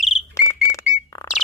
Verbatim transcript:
(no speech)